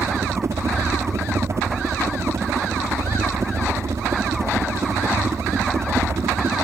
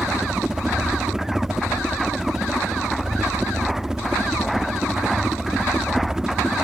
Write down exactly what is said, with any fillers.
(no speech)